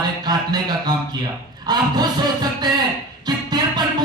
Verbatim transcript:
काटने का काम किया। आप खुद सोच सकते हैं कि तिरपन